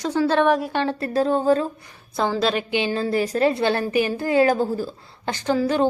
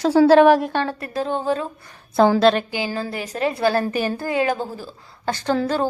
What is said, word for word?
ಸುಂದರವಾಗಿ ಕಾಣುತ್ತಿದ್ದರು ಅವರು. ಸೌಂದರ್ಯಕ್ಕೆ ಇನ್ನೊಂದು ಹೆಸರೇ ಜ್ವಲಂತಿ ಎಂದು ಹೇಳಬಹುದು. ಅಷ್ಟೊಂದು